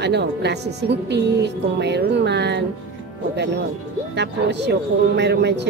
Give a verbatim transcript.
ano, processing fee, kung mayroon man, o gano'n. Tapos yung kung mayroon man siya